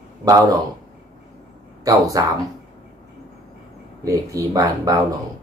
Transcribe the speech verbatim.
บ่าวหนองเก้าสามเลขที่บ้านบ่าวหนอง